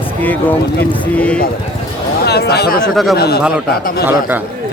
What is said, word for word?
আজকে গম কিনছি আঠারোশো টাকা মন ভালোটা ভালোটা